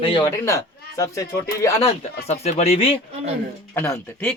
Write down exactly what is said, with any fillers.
नहीं होगा, ठीक ना। सबसे छोटी भी अनंत और सबसे बड़ी भी अनंत, ठीक।